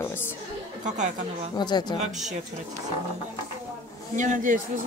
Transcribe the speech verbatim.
Какая канва? Вот это. Вообще отвратительно. Я надеюсь, вы